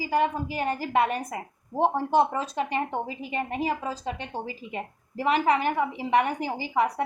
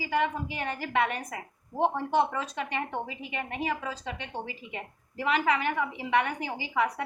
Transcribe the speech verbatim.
की तरफ उनकी एनर्जी बैलेंस है, वो उनको अप्रोच करते हैं तो भी ठीक है, नहीं अप्रोच करते तो भी ठीक है। डिवाइन फेमिनिन अब इम्बैलेंस नहीं होगी, खासकर